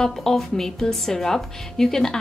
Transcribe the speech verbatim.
cup of maple syrup. You can